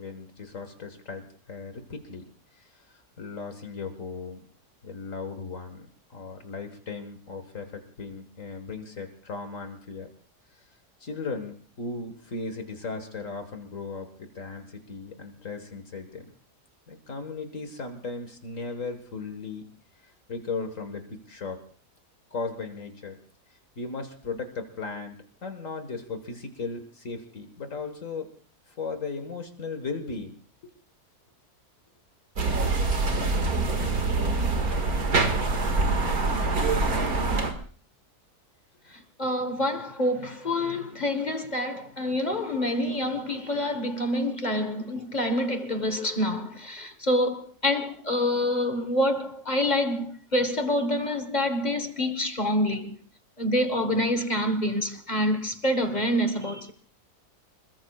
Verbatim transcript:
when disaster strikes uh, repeatedly, losing a home, a loved one, or lifetime of effect bring, uh, brings a trauma and fear. Children who face a disaster often grow up with anxiety and stress inside them. The communities sometimes never fully recover from the big shock caused by nature. We must protect the plant, and not just for physical safety, but also for the emotional well being. Uh, one hopeful thing is that uh, you know many young people are becoming clim- climate activists now. So and uh, what I like best about them is that they speak strongly. They organize campaigns and spread awareness about